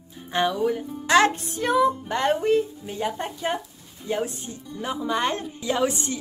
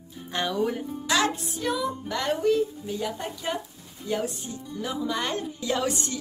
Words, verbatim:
Un haul action. Bah oui, mais il n'y a pas que. Il y a aussi normal. Il y a aussi